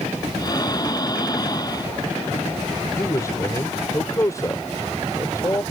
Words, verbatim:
English name, Hokosa, a tall